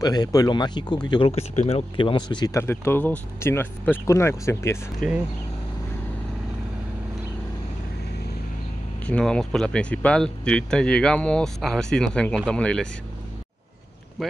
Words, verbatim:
eh, pueblo mágico, que yo creo que es el primero que vamos a visitar de todos. Si no, pues con algo se empieza. ¿Okay? Aquí nos vamos por la principal y ahorita llegamos a ver si nos encontramos en la iglesia. Bueno,